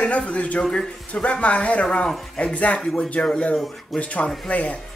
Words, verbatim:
enough of this Joker to wrap my head around exactly what Jared Leto was trying to play at.